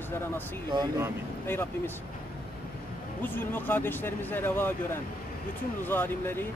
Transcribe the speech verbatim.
bizlere nasip eyle. Ey Rabbimiz bu zulmü kardeşlerimize reva gören bütün zalimleri